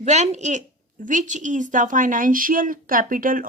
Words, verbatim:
when it, which is the financial capital